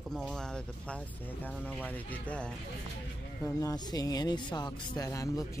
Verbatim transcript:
them all out of the plastic. I don't know why they did that. But I'm not seeing any socks that I'm looking